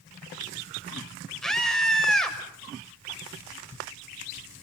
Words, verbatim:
(no speech)